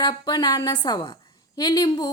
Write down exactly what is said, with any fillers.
खराबपणा नसावा. हे लिंबू